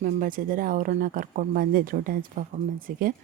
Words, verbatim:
Members ಇದ್ದಾರೆ, ಅವರನ್ನು ಕರ್ಕೊಂಡು ಬಂದಿದ್ದರು ಡ್ಯಾನ್ಸ್ ಪರ್ಫಾಮೆನ್ಸಿಗೆ.